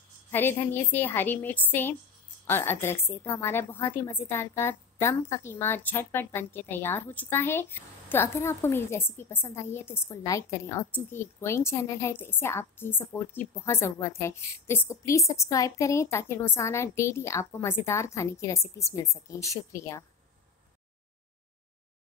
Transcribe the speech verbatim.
हरे धनिये से, हरी मिर्च से और अदरक से। तो हमारा बहुत ही मज़ेदार का दम का कीमा झटपट बन के तैयार हो चुका है। तो अगर आपको मेरी रेसिपी पसंद आई है तो इसको लाइक करें, और चूँकि एक ग्रोइंग चैनल है तो इसे आपकी सपोर्ट की बहुत ज़रूरत है, तो इसको प्लीज़ सब्सक्राइब करें ताकि रोज़ाना डेली आपको मज़ेदार खाने की रेसिपीज़ मिल सकें। शुक्रिया।